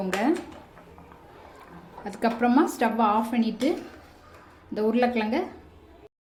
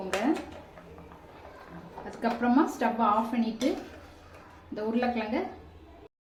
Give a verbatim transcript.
அதுக்கப்புறமா stove off பண்ணிவிட்டு இந்த உருளைக்கிழங்க